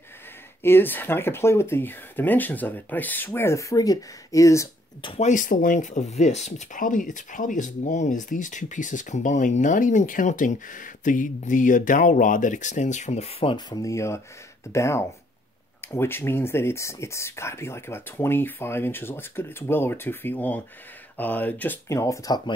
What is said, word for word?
is, now I can play with the dimensions of it, but I swear the frigate is twice the length of this. It's probably it's probably as long as these two pieces combined, not even counting the the uh, dowel rod that extends from the front, from the uh, the bow, which means that it's it's got to be like about twenty-five inches long. It's good. It's well over two feet long. Uh, just you know, off the top of my